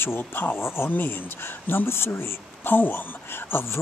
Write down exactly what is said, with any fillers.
power or means. Number three, poem, a